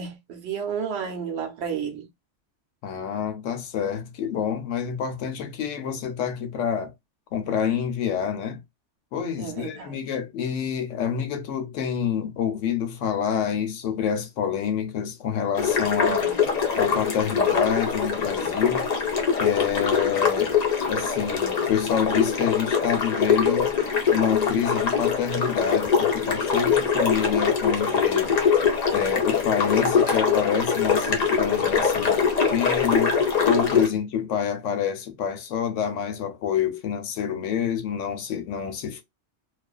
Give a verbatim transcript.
via online lá para ele. Ah, tá certo, que bom. Mas o importante é que você está aqui para comprar e enviar, né? É Pois é, verdade. amiga. E, amiga, tu tem ouvido falar aí sobre as polêmicas com relação à, à paternidade no Brasil? É, assim, o pessoal diz que a gente está vivendo uma crise de paternidade, porque está cheio de família onde é, o pai nem sequer aparece na certidão de nascimento do filho, outras em que o pai aparece, o pai só dá mais o apoio financeiro mesmo, não se, não se